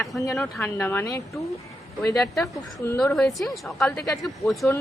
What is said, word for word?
এখন যেন ঠান্ডা, মানে একটু ওয়েদারটা খুব সুন্দর হয়েছে। সকাল থেকে আজকে প্রচন্ড